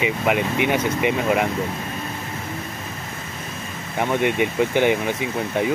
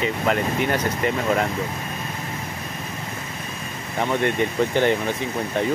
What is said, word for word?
que Valentina se esté mejorando. Estamos desde el puente de la Diagonal cincuenta y uno.